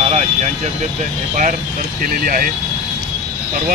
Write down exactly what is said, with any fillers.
महाराज यांच्या विरुद्ध F I R दर्ज केलेली आहे। परवा